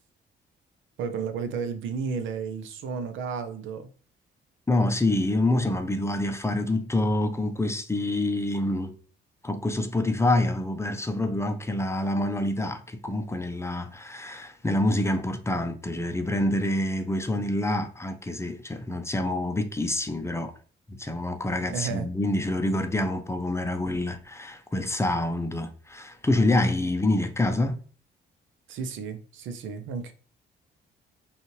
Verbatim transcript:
Poi con la qualità del vinile, il suono caldo. No, sì, mo siamo abituati a fare tutto con questi, mh, con questo Spotify, avevo perso proprio anche la, la manualità, che comunque nella, nella musica è importante, cioè riprendere quei suoni là, anche se cioè, non siamo vecchissimi, però siamo ancora ragazzini, Eh, quindi ce lo ricordiamo un po' com'era quel, quel sound. Tu ce li hai i vinili a casa? sì, sì, sì, sì, anche.